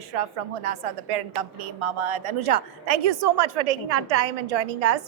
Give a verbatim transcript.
From Honasa, the parent company, Mama Tanuja. Thank you so much for taking our time and joining us.